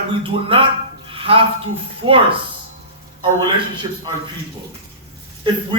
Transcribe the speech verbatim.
We do not have to force our relationships on people. If we